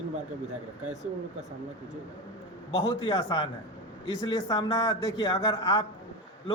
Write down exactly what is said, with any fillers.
तीन बार का विधायक रहा, कैसे उन लोग का सामना कीजिएगा? बहुत ही आसान है, इसलिए सामना देखिए, अगर आप